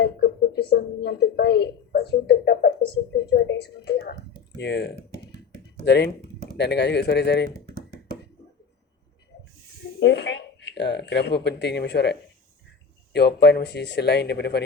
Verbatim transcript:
keputusan yang terbaik. Lepas tu terdapat persetujuan dari semua pihak. Ya. Zarin, nak dengar juga suara Zarin? Ya. Uh, kenapa pentingnya mesyuarat? Jawapan mesti selain daripada Farin.